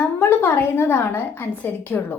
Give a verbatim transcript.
നമ്മൾ പറയുന്നതാണ് അനുസരിക്കുള്ളൂ.